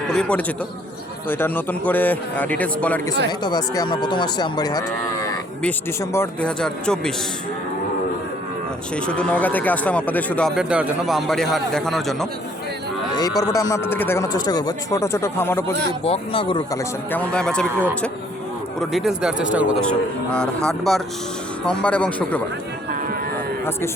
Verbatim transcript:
খুবই পরিচিত। তো এটা নতুন করে ডিটেলস বলার কিছু নেই, তবে আজকে আমরা প্রথম আসছি আমবাড়ি হাট বিশ ডিসেম্বর দুই হাজার চব্বিশ। সেই শুধু নওগাঁ থেকে আসলাম আপনাদের শুধু আপডেট দেওয়ার জন্য বা আমবাড়ি হাট দেখানোর জন্য। এই পর্বটা আমরা আপনাদেরকে দেখানোর চেষ্টা করবো ছোটো ছোটো খামার উপযোগী বকনা গরুর কালেকশন কেমন দামে বেচা বিক্রি হচ্ছে পুরো ডিটেলস দেওয়ার চেষ্টা করবো দর্শক। আর হাটবার সোমবার এবং শুক্রবার, আজকে